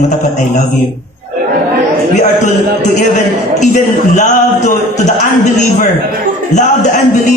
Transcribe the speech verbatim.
Matapat, I love you. We are to, to even, even love to, to the unbeliever. Love the unbeliever.